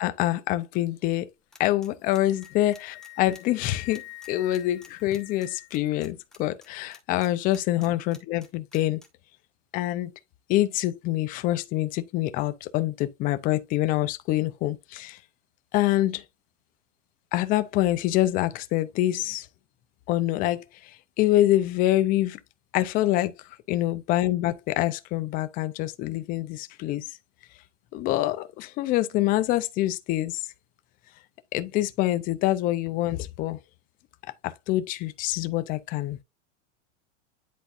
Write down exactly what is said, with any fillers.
Uh-uh, I've been there. I, w- I was there. I think it was a crazy experience. God, I was just in hundred level then, and it took me first. Thing, It took me out on the, my birthday when I was going home, and at that point, he just asked that this or no. Like it was a very. I felt like you know buying back the ice cream back and just leaving this place. But obviously, my answer still stays. At this point, if that's what you want, but I- I've told you this is what I can.